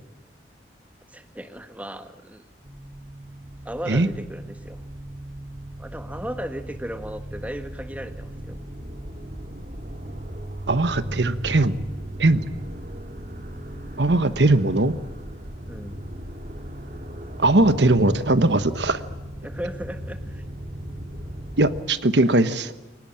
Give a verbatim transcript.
接点が、まあ、泡が出てくるんですよ。まあ、でも泡が出てくるものってだいぶ限られてますよ。泡が出る剣剣泡が出るもの、うん、泡が出るものってなんだまずいや、ちょっと限界です。